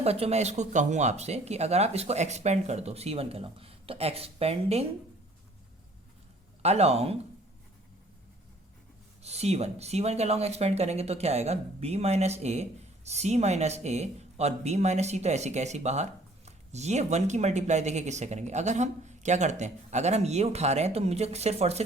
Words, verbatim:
बच्चों मैं इसको कहूँ आपसे कि अगर आप इसको एक्सपेंड कर दो सी वन के अलॉन्ग, तो एक्सपेंडिंग अलॉन्ग सी वन, सी वन के अलॉन्ग एक्सपेंड करेंगे तो क्या आएगा, b माइनस ए सी माइनस ए और b माइनस सी तो ऐसी कैसी बाहर, ये वन की मल्टीप्लाई देखिए किससे करेंगे। अगर हम क्या करते हैं, अगर हम ये उठा रहे हैं तो मुझे सिर्फ और सिर्फ